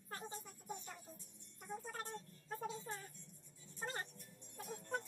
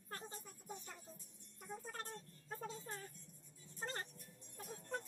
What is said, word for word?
sa inside force of J H W ito. So, kung po talagang mas mabilis na pumayat, mag-input